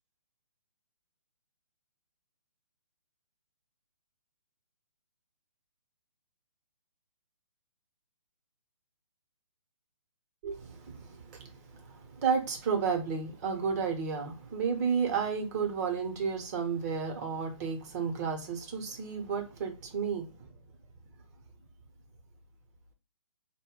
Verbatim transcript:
That's probably a good idea. Maybe I could volunteer somewhere or take some classes to see what fits me.